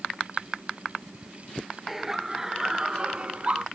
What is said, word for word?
(no speech)